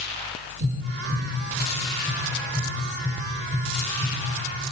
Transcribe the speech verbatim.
(no speech)